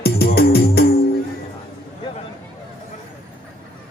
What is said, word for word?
(no speech)